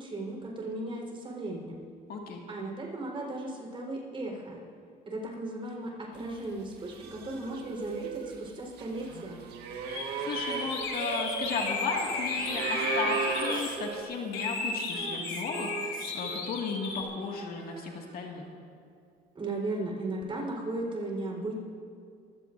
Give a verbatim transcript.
излучение, которое меняется со временем. Окей. А иногда помогают даже световые эхо. Это так называемое отражение вспышки, которое можно заметить спустя столетия. Слушай, ну вот э, скажи, а бывают ли остатки совсем необычных сверхновых, э, которые не похожи на всех остальных? Наверное, иногда находят необычные